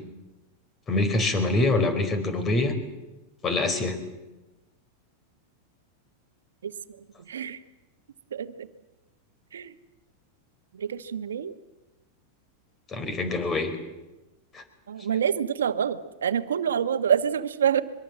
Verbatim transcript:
أمريكا الشمالية ولا أمريكا الجنوبية ولا آسيا؟ اسمه أمريكا الشمالية. أمريكا الجنوبية. ما لازم تطلع غلط، أنا كله على بعضه أساسا مش فاهمة.